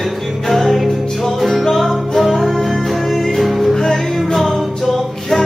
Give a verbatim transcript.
ยังไงถึงทนรับไว้ให้เราจบแค่